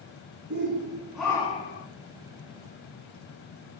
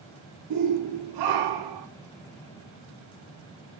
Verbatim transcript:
(no speech)